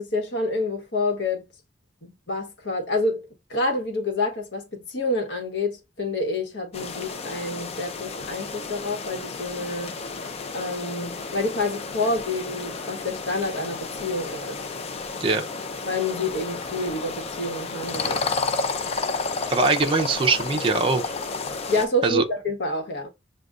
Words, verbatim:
es ja schon irgendwo vorgibt, was quasi, also gerade wie du gesagt hast, was Beziehungen angeht, finde ich, hat Musik einen sehr großen Einfluss darauf, weil die so eine, ähm, weil die quasi vorgeben, was der Standard einer Beziehung ist. Ja. Weil Musik eben viel über Beziehungen handelt. Aber allgemein Social Media auch. Ja, Social also, Media auf jeden Fall auch, ja.